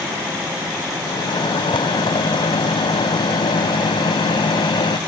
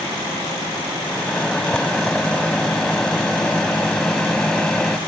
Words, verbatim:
(no speech)